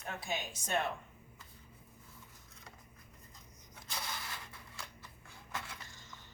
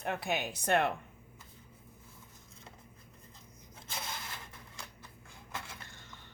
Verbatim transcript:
Okay, so